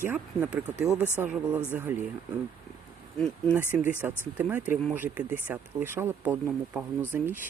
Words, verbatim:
Я б, наприклад, його висаджувала взагалі на сімдесят сантиметрів, може п'ятдесят. Лишала по одному пагону заміщення.